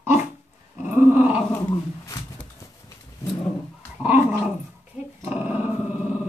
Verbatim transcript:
Okay.